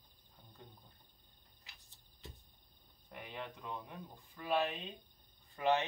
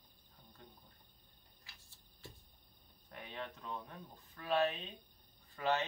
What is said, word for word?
당근과. 자, 에이알 들어오면 뭐 fly, fly